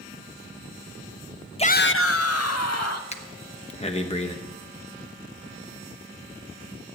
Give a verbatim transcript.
Get off! Heavy breathing.